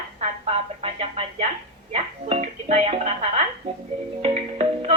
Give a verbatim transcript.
tanpa berpanjang-panjang ya, untuk kita yang penasaran. So,